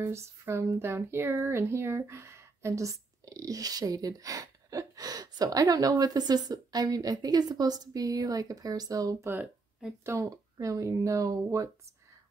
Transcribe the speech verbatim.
from down here and here and just shaded. So I don't know what this is. I mean, I think it's supposed to be like a parasail, but I don't really know what's